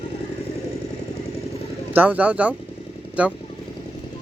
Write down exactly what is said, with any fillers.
যাও যাও যাও যাও